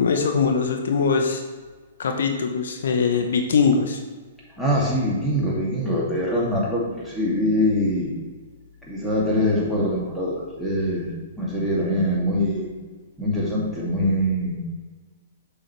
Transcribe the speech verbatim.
Eso como los últimos capítulos, eh, vikingos. Ah, sí, Vikingos, Vikingos, de Ragnarok, sí, vi quizá tres o cuatro temporadas. Es una serie también muy, muy interesante, muy,